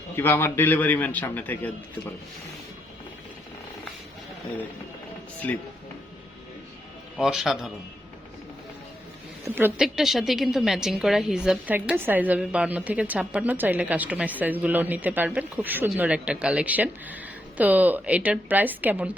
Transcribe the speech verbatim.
কিংবা আমার delivery man সামনে থেকে দিতে পারবে। স্লিপ অসাধারণ। তো প্রত্যেকটার সাথে কিন্তু ম্যাচিং করা হিজাব থাকবে, সাইজ হবে বাউন্ন থেকে ছাপ্পান্ন, চাইলে কাস্টমাইজ সাইজগুলো নিতে পারবেন। খুব সুন্দর একটা কালেকশন। তো এটার প্রাইস কেমন